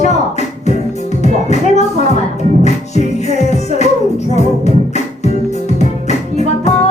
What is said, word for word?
저 세 번 걸어가요. 후.